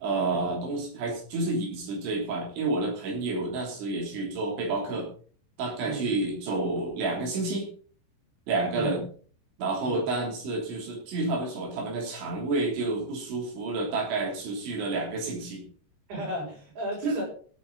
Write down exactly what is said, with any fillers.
呃东西还是就是饮食这一块，因为我的朋友那时也去做背包客，大概去走两个星期，两个人，然后但是就是据他们说，他们的肠胃就不舒服了，大概持续了两个星期。呃，这个